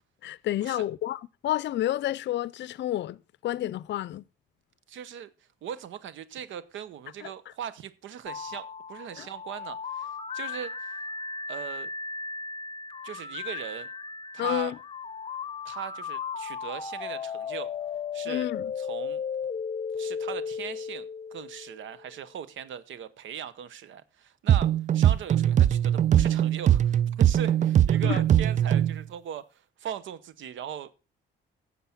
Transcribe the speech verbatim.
等一下，我不是，我我好像没有在说支撑我观点的话呢。就是我怎么感觉这个跟我们这个话题不是很相，不是很相关呢？就是呃，就是一个人他嗯他就是取得现在的成就，是嗯，从是他的天性更使然，还是后天的这个培养更使然？那商纣有属于他取得的不是成就，他是一个天才，就是通过放纵自己，然后